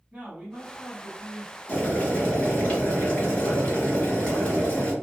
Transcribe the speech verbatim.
Now, we might have to do